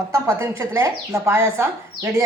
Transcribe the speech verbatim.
மொத்தம் பத்து நிமிஷத்துல இந்த பாயாசம் ரெடி.